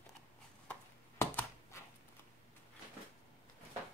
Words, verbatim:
(no speech)